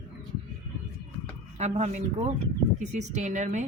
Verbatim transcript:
अब हम इनको किसी स्टेनर में